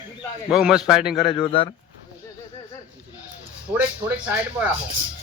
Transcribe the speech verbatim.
બહુ મસ્ત ફાઇટિંગ કરે જોરદાર. થોડેક થોડેક સાઈડમાં રાખો.